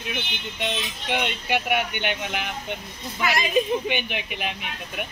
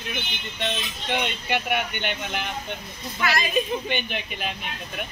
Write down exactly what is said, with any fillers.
होती तिथं इतकं इतका त्रास दिलाय मला, पण खूप भारी, खूप एन्जॉय केला आम्ही एकत्र.